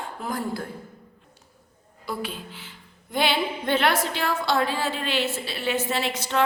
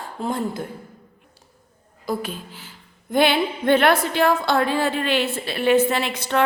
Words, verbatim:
म्हणतोय. Okay. When velocity of ordinary रे is less than extra